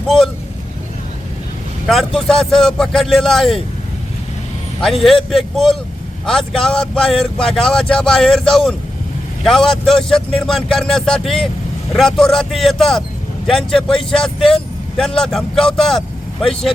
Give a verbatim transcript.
पूल काडतुसासह पकडलेला आहे आणि हे पेकपूल आज गावात बाहेर गावाच्या बाहेर जाऊन गावात दहशत निर्माण करण्यासाठी रातोराती येतात. ज्यांचे पैसे असतील त्यांना धमकावतात. पैसे